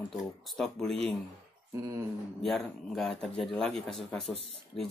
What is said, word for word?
untuk stop bullying, hmm. biar nggak terjadi lagi kasus-kasus